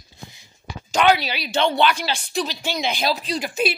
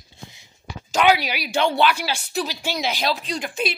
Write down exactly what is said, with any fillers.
Darn you, are you done watching that stupid thing to help you defeat